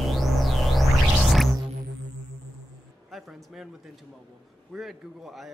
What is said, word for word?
Hi friends, Man with Into Mobile. We're at Google I